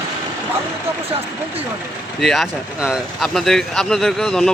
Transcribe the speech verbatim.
ভালো তো অবশ্যই আসতে বলতেই হবে। জি আচ্ছা, আপনাদের আপনাদেরকেও ধন্যবাদ।